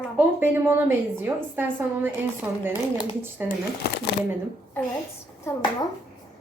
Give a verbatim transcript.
O benim ona benziyor. İstersen onu en son dene ya da hiç deneme. Bilemedim. Evet. Tamam.